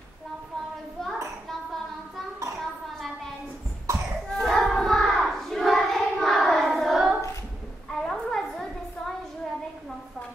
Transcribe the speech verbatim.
L'enfant le voit, l'enfant l'entend, l'enfant l'appelle. Sauve-moi, joue avec moi, oiseau. Alors l'oiseau descend et joue avec l'enfant.